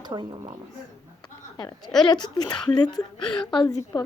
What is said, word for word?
oynuyorum ama. Evet. Öyle tuttum tableti. Azıcık bak.